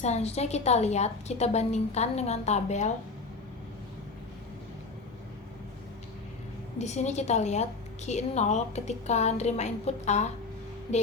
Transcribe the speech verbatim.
Selanjutnya kita lihat, kita bandingkan dengan tabel. Di sini kita lihat Q nol ketika nerima input A,